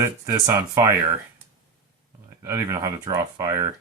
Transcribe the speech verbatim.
Set this on fire. I don't even know how to draw fire.